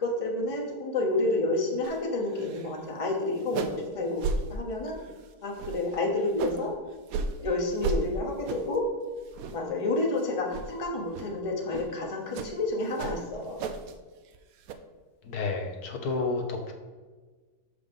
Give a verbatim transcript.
그것 때문에 조금 더 요리를 열심히 하게 되는 게 있는 것 같아요. 아이들이 이거 먹고 싶다, 이거 먹고 싶다 하면은 아 그래, 아이들을 위해서 열심히 요리를 하게 되고. 맞아요. 요리도 제가 생각은 못했는데 저의 가장 큰 취미 중에 하나였어요. 네, 저도 덕